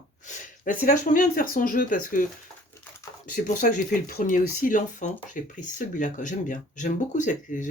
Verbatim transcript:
Ben, c'est vachement bien de faire son jeu parce que c'est pour ça que j'ai fait le premier aussi, l'enfant. J'ai pris celui-là, j'aime bien. J'aime beaucoup cette...